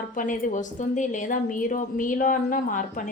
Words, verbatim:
మార్పు అనేది వస్తుంది, లేదా మీరు మీలో అన్న మార్పు అనేది